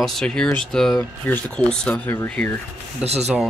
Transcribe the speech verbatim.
Also, here's the here's the cool stuff over here. This is all